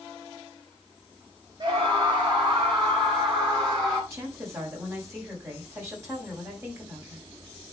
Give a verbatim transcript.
Chances are that when I see her, Grace, I shall tell her what I think about her.